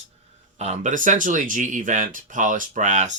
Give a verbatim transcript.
Um, but essentially G E Vent, polished brass,